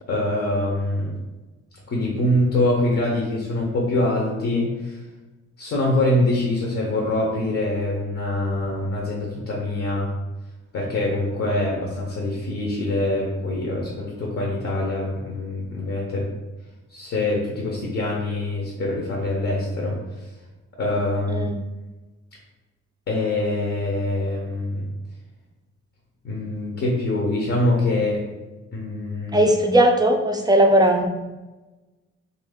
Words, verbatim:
Uhm, quindi punto a quei gradi che sono un po' più alti. Sono ancora indeciso se vorrò aprire una un'azienda tutta mia, perché comunque è abbastanza difficile, poi io soprattutto qua in Italia, mhmm, ovviamente se tutti questi piani spero di farli all'estero. Uhm, Mm. ehm, mhmm, che più? Diciamo che, mhmm Hai studiato o stai lavorando?